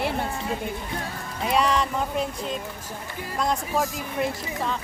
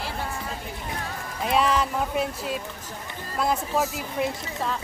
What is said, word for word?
Ayan, mga friendship. Mga supportive friendship sa